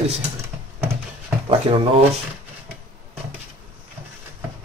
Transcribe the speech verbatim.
Para que no nos